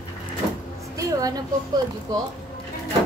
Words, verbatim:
Still warna purple juga.